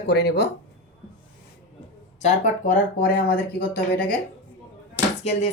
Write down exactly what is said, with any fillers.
করে নিব। চার পার্ট করার পরে আমাদের কি করতে হবে, এটাকে স্কেল দিয়ে